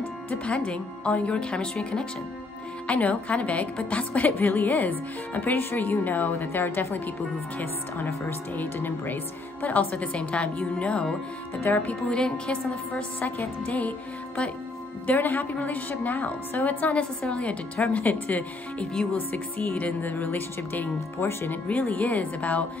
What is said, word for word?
depending on your chemistry and connection. I know, kind of vague, but that's what it really is. I'm pretty sure you know that there are definitely people who've kissed on a first date and embraced, but also at the same time, you know that there are people who didn't kiss on the first, second date, but they're in a happy relationship now. So it's not necessarily a determinant to if you will succeed in the relationship dating portion. It really is about